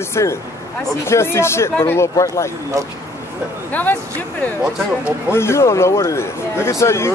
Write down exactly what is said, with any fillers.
Serious. Oh, you can't see shit but a little bright light. Okay. No, that's Jupiter. Well, I'll tell you, well, you don't know what it is. Yeah. We can tell you.